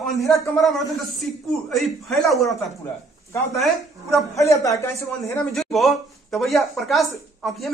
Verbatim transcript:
अंधेरा कमरा में रहता है तो सिक्कू फैला हुआ रहता है, पूरा क्या होता है, पूरा फैल जाता है। कैसे वो अंधेरा में जो तो भैया प्रकाश आंखियों